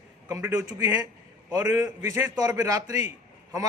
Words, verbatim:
complete हो चुकी हैं और विशेष तौर पर रात्रि हमारे